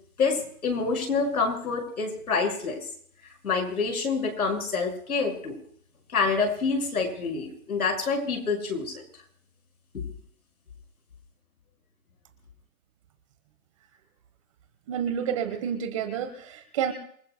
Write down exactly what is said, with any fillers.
This emotional comfort is priceless. Migration becomes self care too. Canada feels like relief, and that's why people choose it. When you look at everything together, Canada